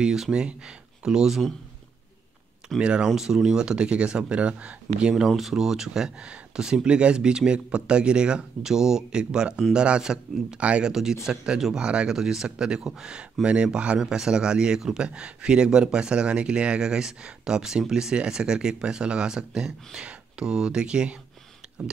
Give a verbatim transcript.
भी उसमें क्लोज हूँ। मेरा राउंड शुरू नहीं हुआ तो देखिए कैसा मेरा गेम राउंड शुरू हो चुका है। तो सिंपली गाइस बीच में एक पत्ता गिरेगा, जो एक बार अंदर आ सक आएगा तो जीत सकता है, जो बाहर आएगा तो जीत सकता है। देखो मैंने बाहर में पैसा लगा लिया एक रुपये, फिर एक बार पैसा लगाने के लिए आएगा गाइस, तो आप सिंपली से ऐसे करके एक पैसा लगा सकते हैं। तो देखिए